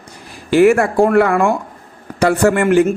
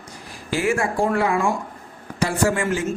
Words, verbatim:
ഏത് അക്കൗണ്ടിലാണോ തത്സമയം ലിങ്ക്